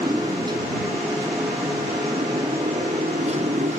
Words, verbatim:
(no speech)